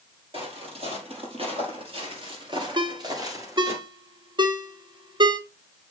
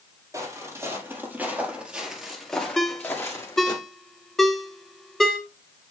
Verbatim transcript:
(no speech)